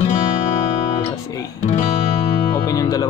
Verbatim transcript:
Tapos A. Open yung dalawa.